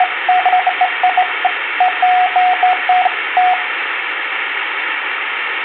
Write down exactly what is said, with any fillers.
(no speech)